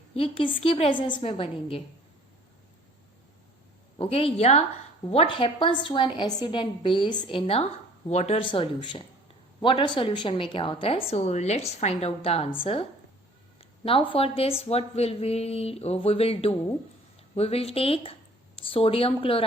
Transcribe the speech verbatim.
ये किसकी प्रेजेंस में बनेंगे? ओके, या what happens to an acid and base in a water solution? Water solution में क्या होता है? So let's find out the answer. Now for this, what will we uh, we will do? We will take sodium chloride.